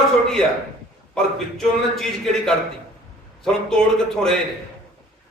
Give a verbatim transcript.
ਛੋਟੀ ਆ ਪਰ ਵਿੱਚੋਂ ਉਹਨਾਂ ਨੇ ਚੀਜ਼ ਕਿਹੜੀ ਕੱਢਤੀ, ਸਾਨੂੰ ਤੋੜ ਕਿੱਥੋਂ ਰਹੇ ਨੇ।